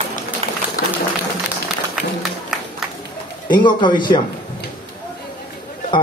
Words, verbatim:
ఇంకొక విషయం